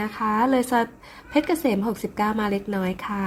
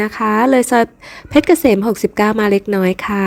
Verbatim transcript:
นะคะเลยซอยเพชรเกษมหกสิบเก้ามาเล็กน้อยค่ะ